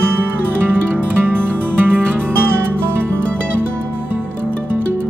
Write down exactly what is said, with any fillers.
(no speech)